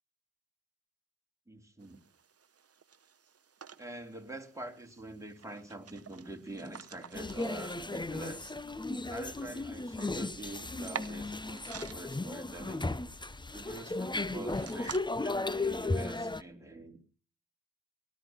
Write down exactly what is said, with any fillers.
Mhm. And the best part is when they find something completely unexpected or hopeless. I tried microbrews without it at first for delight. The juice was full of flavor, sweetness, and a